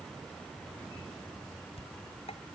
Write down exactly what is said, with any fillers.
(no speech)